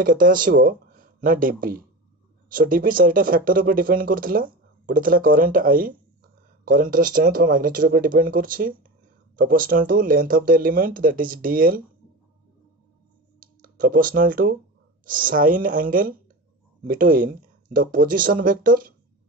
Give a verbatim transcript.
केते आसीबो ना डीबी सो dB चारटा factor ऊपर डिपेंड करथिला गोटे थिला current I current row strength और मैग्नीट्यूड ऊपर डिपेंड करछि proportional to length of the element that is DL proportional to sign angle between the position vector